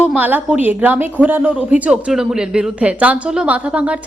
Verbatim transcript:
মালা পরিয়ে গ্রামে ঘোরানোর অভিযোগ তৃণমূলের বিরুদ্ধে। চাঞ্চল্য মাথাভাঙার